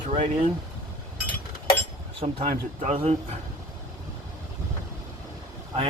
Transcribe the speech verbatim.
right in. Sometimes it doesn't. I